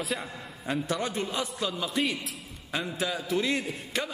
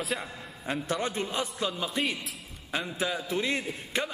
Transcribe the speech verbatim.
واسعة، أنت رجل أصلا مقيت، أنت تريد كما